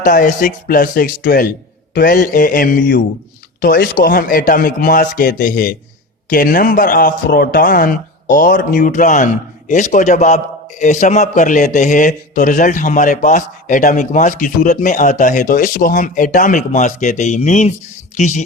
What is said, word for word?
आता है six plus six twelve, twelve A M you. तो इसको हम एटॉमिक मास कहते हैं कि नंबर ऑफ प्रोटॉन और न्यूट्रॉन, इसको जब आप सम अप कर लेते हैं तो रिजल्ट हमारे पास एटॉमिक मास की सूरत में आता है। तो इसको हम एटॉमिक मास कहते हैं। मींस किसी